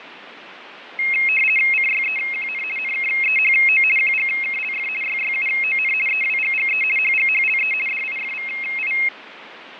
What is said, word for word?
(no speech)